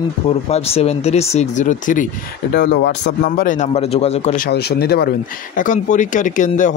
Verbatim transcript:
Four five seven three six zero three এটা হলো WhatsApp number. এই নাম্বারে যোগাযোগ করে সাজেশন নিতে পারবেন। এখন পরীক্ষার কেন্দ্রে